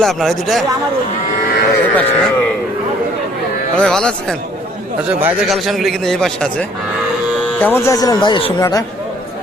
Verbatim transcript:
আপনার এই দুটা এই পাশে না? ভাই ভালো আছেন? আচ্ছা ভাইদের কালেকশনগুলি কিন্তু এই পাশে আছে। কেমন চাইছিলেন ভাই সোনাটা?